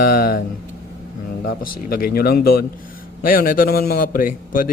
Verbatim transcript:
Yan. Tapos ilagay nyo lang doon. Ngayon, ito naman mga pre, pwede